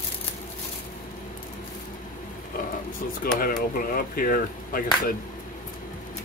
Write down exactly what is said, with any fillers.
Um, so let's go ahead and open it up here. Like I said,